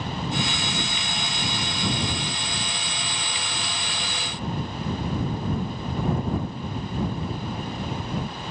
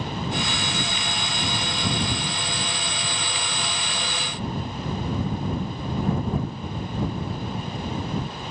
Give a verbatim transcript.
(no speech)